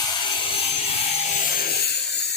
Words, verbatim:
(no speech)